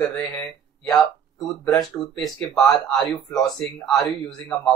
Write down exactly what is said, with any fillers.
कर रहे हैं या टूथब्रश टूथपेस्ट के बाद are you flossing, are you using a